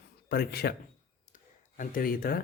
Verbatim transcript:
ಪರೀಕ್ಷಾ ಅಂತೇಳಿ ಈ ಥರ